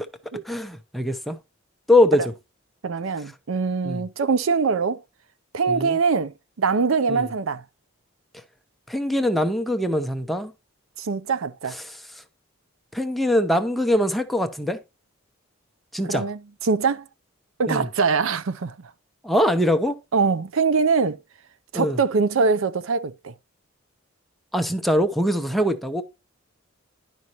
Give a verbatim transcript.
알겠어? 또 그래. 내줘. 그러면 음, 음, 조금 쉬운 걸로. 음. 펭귄은 남극에만 음. 산다. 펭귄은 남극에만 산다? 진짜 가짜? 펭귄은 남극에만 살 것 같은데? 진짜. 그러면 진짜? 응. 가짜야. 어? 아니라고? 어, 펭귄은 응. 적도 근처에서도 살고 있대. 아, 진짜로? 거기서도 살고 있다고?